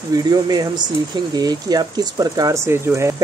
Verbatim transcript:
video में हम सीखेंगे कि आप किस प्रकार से जो है